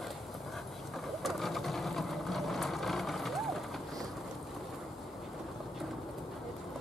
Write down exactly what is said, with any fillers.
(no speech)